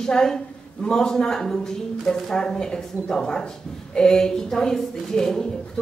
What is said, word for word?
Dzisiaj można ludzi bezkarnie eksmitować i to jest dzień, który